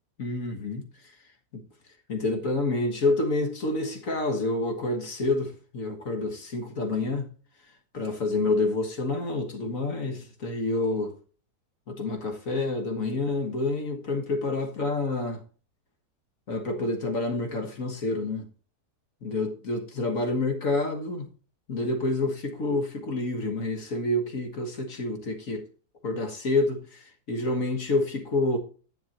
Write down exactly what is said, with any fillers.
Uhum. Entendo plenamente. Eu também estou nesse caso. Eu acordo cedo, eu acordo às cinco da manhã para fazer meu devocional, tudo mais. Daí eu vou tomar café da manhã, banho, para me preparar para para poder trabalhar no mercado financeiro, né? Eu, eu trabalho no mercado, daí depois eu fico, fico livre, mas é meio que cansativo ter que acordar cedo. E geralmente eu fico